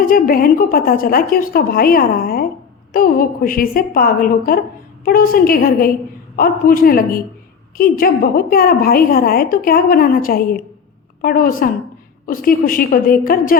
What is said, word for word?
जब बहन को पता चला कि उसका भाई आ रहा है तो वो खुशी से पागल होकर पड़ोसन के घर गई और पूछने लगी कि जब बहुत प्यारा भाई घर आए तो क्या बनाना चाहिए। पड़ोसन उसकी खुशी को देखकर